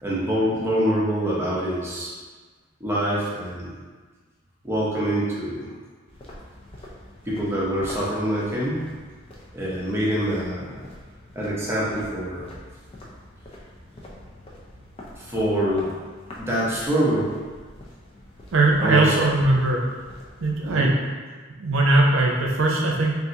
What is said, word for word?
and vulnerable about his life and welcoming to people that were suffering like him, and made him a, an example for for that struggle. I, I also remember I went out, I, the first, I think,